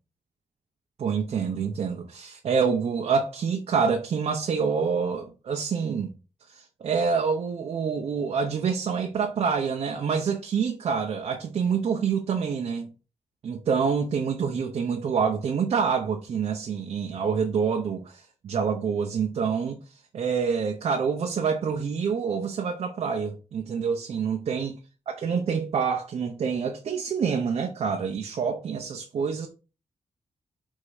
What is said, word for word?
Pô, entendo, entendo. É, Hugo, aqui, cara, aqui em Maceió, assim. É o, o, o- a diversão é ir pra praia, né? Mas aqui, cara, aqui tem muito rio também, né? Então tem muito rio, tem muito lago, tem muita água aqui, né? Assim, em- ao redor do, de Alagoas. Então, é, cara, ou você vai pro rio ou você vai pra praia, entendeu? Assim, não tem. Aqui não tem parque, não tem. Aqui tem cinema, né, cara? E shopping, essas coisas.